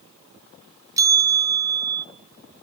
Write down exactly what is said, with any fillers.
(no speech)